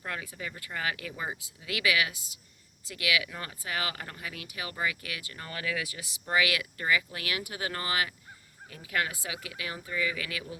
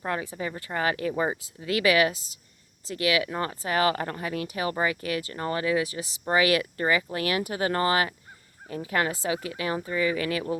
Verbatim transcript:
products I've ever tried. It works the best to get knots out. I don't have any tail breakage, and all I do is just spray it directly into the knot and kind of soak it down through, and it will